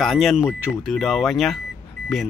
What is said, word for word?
cá nhân một chủ từ đầu anh nhá. Biển